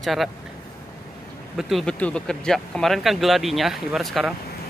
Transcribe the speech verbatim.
cara betul-betul bekerja. Kemarin kan geladinya, ibarat sekarang